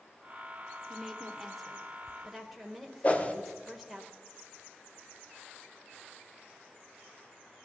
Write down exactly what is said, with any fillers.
He made no answer, but after a minute's silence, burst out,